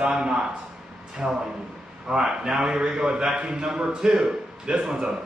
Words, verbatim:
I'm not telling you. All right, now here we go with vacuum number two. This one's a